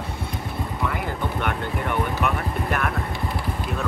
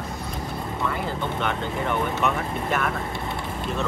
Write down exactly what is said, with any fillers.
Máy tốt nền rồi, cái đầu em coi hết kiểm tra hết rồi.